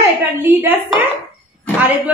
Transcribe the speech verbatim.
এটা লিড আছে আর এগুলো